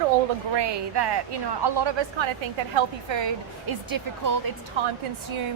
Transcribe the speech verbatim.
all agree that, you know, a lot of us kind of think that healthy food is difficult, it's time consuming.